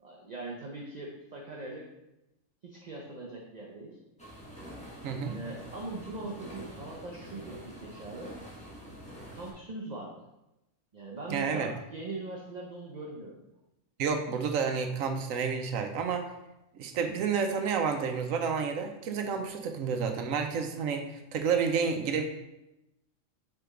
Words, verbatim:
Yani tabii ki Sakarya'yla hiç kıyaslanacak bir yer değil. Hı hı. Ee, ama bizim avantajımız, avantaj şuydu bizdeki abi. Kampüsümüz vardı. Yani ben Ya mesela evet. yeni üniversitelerde onu görmüyorum. Yok, burada da hani kampüs demeye bir şahit ama işte bizim de mesela ne avantajımız var Alanya'da? Kimse kampüste takılmıyor zaten. Merkez hani takılabileceğin girip